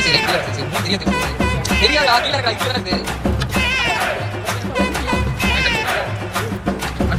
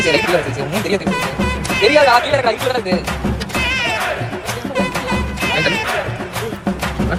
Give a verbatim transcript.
தெரியாதா கீழே இருக்கா கீழே இருக்கு